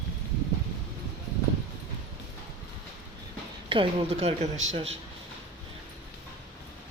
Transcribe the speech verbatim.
Kaybolduk arkadaşlar.